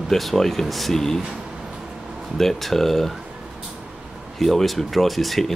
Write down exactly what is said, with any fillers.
That's why you can see that uh, he always withdraws his head